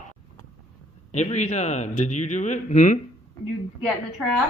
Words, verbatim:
Every time. Did you do it? Hmm? You get in the trap?